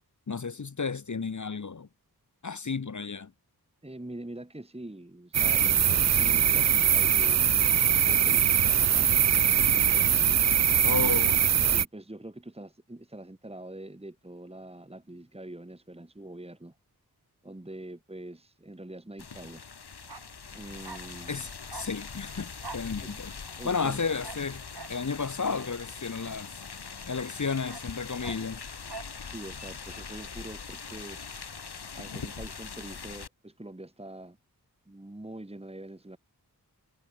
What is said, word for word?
No sé si ustedes tienen algo así por allá. Eh, mire, mira que sí, o sea, lo- nosotros tenemos la finca ahí de, de Felipe, acá en, en Montería. Oh, Y pues yo creo que tú estás, estarás enterado de, de toda la, la crisis que ha habido en Venezuela en su gobierno, donde pues en realidad es una dictadura. Eh, es, sí, realmente. Bueno, hace, entonces, hace el año pasado creo que se hicieron las elecciones, entre comillas. sí, exacto, eso fue un furor porque al ser un país fronterizo, pues Colombia está muy lleno de venezolanos.